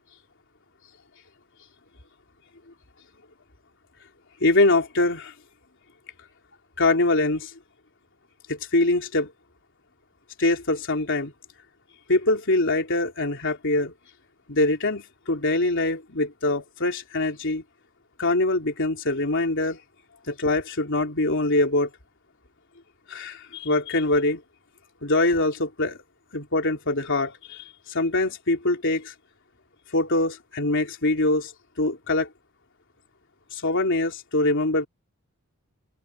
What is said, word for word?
Even after carnival ends, its feeling step stays for some time. People feel lighter and happier. They return to daily life with a fresh energy. Carnival becomes a reminder that life should not be only about work and worry. Joy is also pl- important for the heart. Sometimes people take photos and makes videos to collect souvenirs to remember